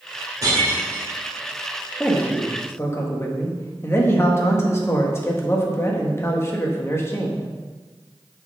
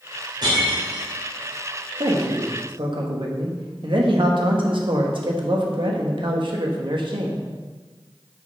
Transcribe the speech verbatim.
Thank you, spoke Uncle Wiggily, and then he hopped onto the floor to get the loaf of bread and the pound of sugar for Nurse Jane.